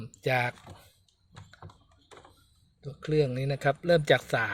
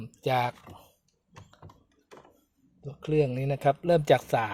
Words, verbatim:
จากตัวเครื่องนี้นะครับเริ่มจากสาม